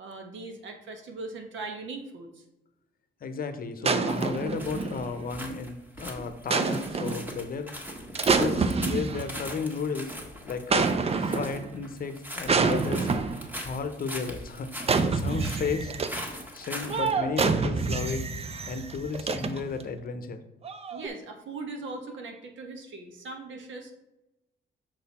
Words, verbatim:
uh, these at festivals and try unique foods. Exactly. So I read about uh, one in uh, Thailand. So they- they're yes, they're serving noodles like fried insects and others all together. So sounds strange, strange, but many people love it, and tourists enjoy that adventure. Yes, a food is also connected to history. Some dishes